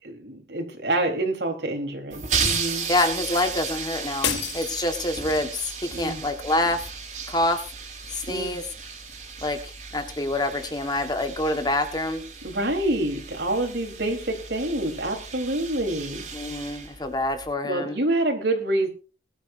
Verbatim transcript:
It's added insult to injury. Mhm. Yeah, and his leg doesn't hurt now. It's just his ribs. He can't, Mm. like, laugh, cough, Mm. sneeze, like, not to be whatever T M I, but, like, go to the bathroom. Right. All of these basic things. Absolutely. Mhm. I feel bad for Well, him. you had a good reason